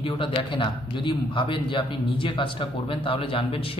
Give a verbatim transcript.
ভিডিওটা দেখে না, যদি ভাবেন যে আপনি নিজে কাজটা করবেন তাহলে জানবেন সে